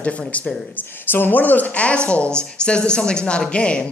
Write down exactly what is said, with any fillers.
different experience. So when one of those assholes says that something's not a game,